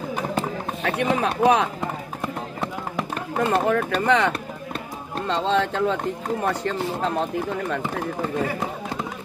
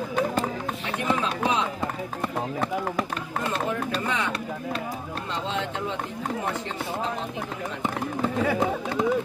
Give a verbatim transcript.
อาชีพมันหมักว่ามันหมักว่าแต่มามันหมักว่าจะรอตีคือมาเชื่อมกับมาตีตัวนี้มัน